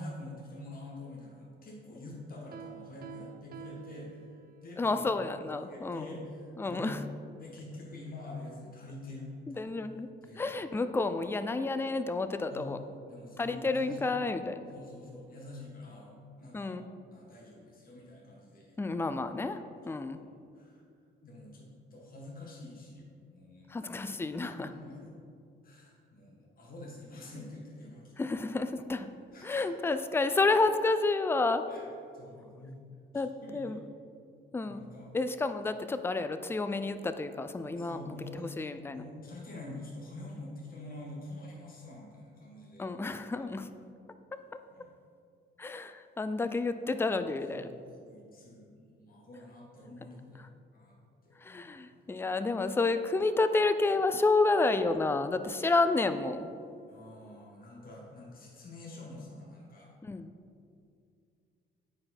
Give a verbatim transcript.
早く持ってきてもらわんとみたいな結構言ったから多分早くやってくれて、でまあそうやんな、うんうんで結局今あるやつで足りてる大丈夫向こうもいやなんやねんって思ってたと思う。足りてるんかいみたいな。そうそうそう優しいからなんか、うん、大丈夫ですよみたいな感じで、うん、まあまあね、うん、でもちょっと恥ずかしいし、うん、恥ずかしいなもうアホですいませんって言って電話切って確かにそれ恥ずかしいわ。だってうんえしかもだってちょっとあれやろ強めに言ったというかその今持ってきてほしいみたいな。足りてないのにちょっと早く持ってきてもらうと困りますわみたいな感じで、うんあんだけ言ってたのにみたいな。いやでもそういう組み立てる系はしょうがないよな。だって知らんねんもん。あなんかなんか説明書もさなんか、うん